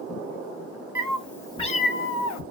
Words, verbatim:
(no speech)